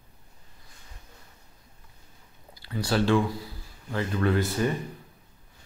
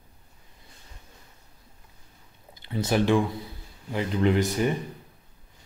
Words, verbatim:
Une salle d'eau avec W C.